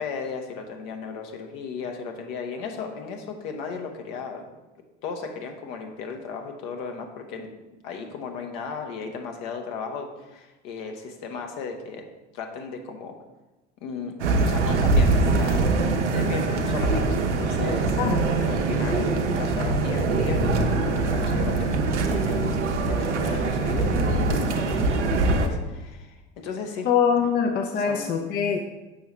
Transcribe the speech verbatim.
ortopedia, si lo atendía en neurocirugía, si lo atendía... Y en eso, en eso que nadie lo quería, todos se querían como limpiar el trabajo y todo lo demás, porque ahí como no hay nada y hay demasiado trabajo, y el sistema hace de que traten de como... Mm, o sea, no se atienden, de que solo la entonces sí. Oh, me pasa eso, que